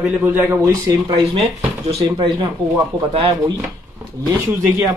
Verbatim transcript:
Available हो जाएगा वही सेम प्राइस में, जो सेम प्राइस में हमको वो आपको बताया वही। ये शूज देखिए आप